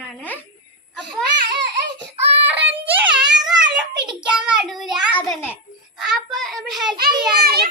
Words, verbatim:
അപ്പൊ ഓറഞ്ച് പിടിക്കാൻ പാടൂല അതന്നെ. അപ്പൊ നമ്മൾ ഹെൽപ്പ് ചെയ്യാൻ